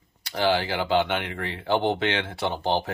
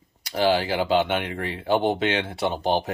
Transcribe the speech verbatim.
Uh, you got about ninety degree elbow bend. It's on a ball peen.